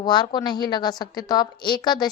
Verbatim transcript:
बुधवार को नहीं लगा सकते तो आप एकादशी